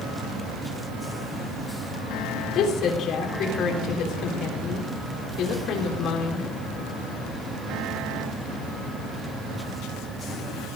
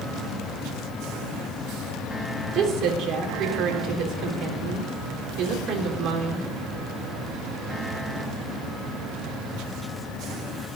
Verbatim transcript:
"This," said Jack, referring to his companion, "is a friend of mine."